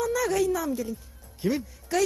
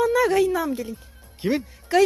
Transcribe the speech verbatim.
Onlar kayınlam gelin. Kimin? Kayın